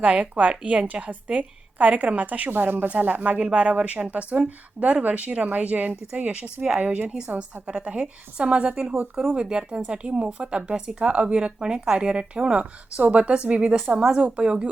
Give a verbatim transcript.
गायकवाड यांच्या हस्ते कार्यक्रमाचा शुभारंभ झाला। मागील बारा वर्षांपासून दरवर्षी रमाई जयंतीचं यशस्वी आयोजन ही संस्था करत आहे। समाजातील होतकरू विद्यार्थ्यांसाठी मोफत अभ्यासिका अविरतपणे कार्यरत ठेवणं सोबतच विविध समाज उपयोगी